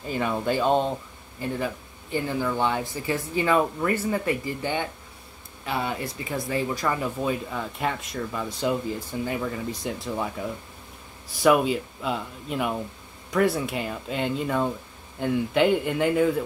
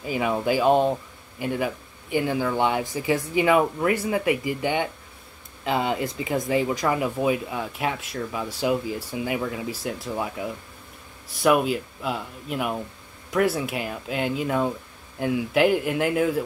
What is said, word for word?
you know, they all ended up ending their lives. Because, you know, the reason that they did that uh, is because they were trying to avoid uh, capture by the Soviets, and they were going to be sent to, like, a Soviet, uh, you know, prison camp. And, you know, and they, and they knew that